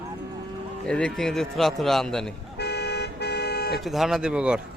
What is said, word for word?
এদিক থেকে যে থোড়া থোড়া আমদানি, একটু ধারণা দিব গড়।